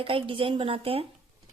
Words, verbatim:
का एक डिजाइन बनाते हैं।